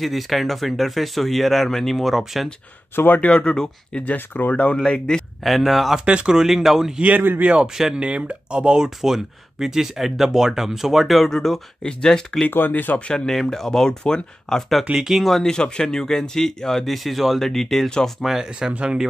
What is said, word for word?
this kind of interface. So here are many more options. So what you have to do is just scroll down like this, and uh, after scrolling down, here will be an option named About Phone, which is at the bottom. So what you have to do is just click on this option named About Phone. After clicking on this option, you can see uh, this is all the details of my Samsung device.